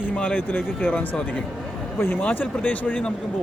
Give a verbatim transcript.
ഹിമാലയത്തിലേക്ക് കയറാൻ സാധിക്കും. അപ്പോൾ ഹിമാചൽ പ്രദേശ് വഴി നമുക്ക്